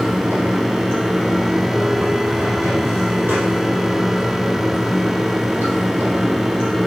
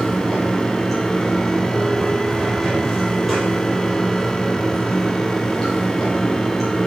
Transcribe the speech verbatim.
(no speech)